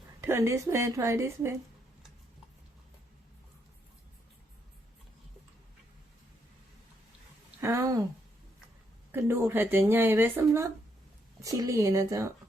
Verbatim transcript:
Turn this way, try this way. How? กระดูกถ้าจะใหญ่ไว้สำหรับชิลีนะเจ้า